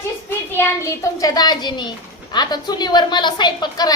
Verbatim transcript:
पेटी आणली तुमच्या दाजीनी. आता चुलीवर मला स्वयंपाक करा